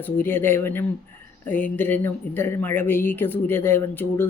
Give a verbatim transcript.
സൂര്യദേവനും ഇന്ദ്രനും ഇന്ദ്രൻ മഴ പെയ്യിക്കുക, സൂര്യദേവൻ ചൂട്